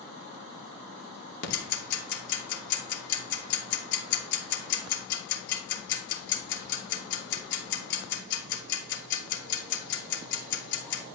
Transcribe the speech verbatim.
(no speech)